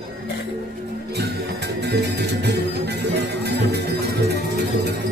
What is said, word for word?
(no speech)